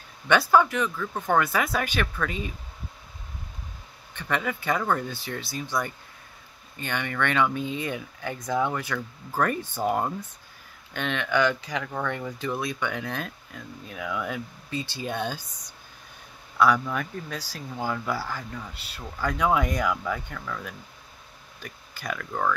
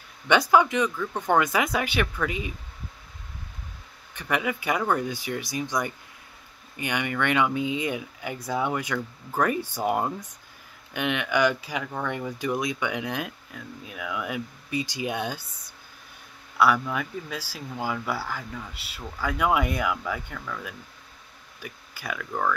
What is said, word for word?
Best Pop Duo Group Performance. That's actually a pretty competitive category this year, it seems like. Yeah, I mean, Rain on Me and Exile, which are great songs. And a category with Dua Lipa in it. And, you know, and B T S. I might be missing one, but I'm not sure. I know I am, but I can't remember the, the category.